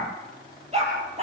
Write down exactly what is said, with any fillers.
(no speech)